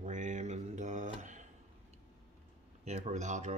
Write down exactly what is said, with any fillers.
RAM and uh, yeah, probably the hard drive.